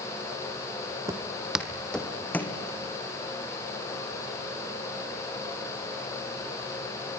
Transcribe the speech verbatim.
(no speech)